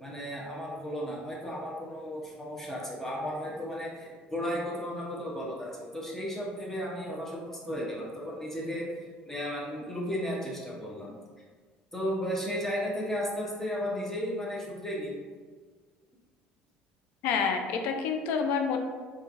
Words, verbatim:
মানে আমার হলো না, হয়তো আমার কোনো সমস্যা আছে বা আমার হয়তো মানে গোড়ায় কোথাও না কোথাও গলদ আছে। তো সেই সব ভেবে আমি হতাশাগ্রস্ত হয়ে গেলাম। তখন নিজেকে আ লুকিয়ে নেওয়ার চেষ্টা করলাম। তো সেই জায়গা থেকে আস্তে, আস্তে আবার নিজেই মানে শুধরে নিই। হ্যাঁ, এটা কিন্তু আমার মন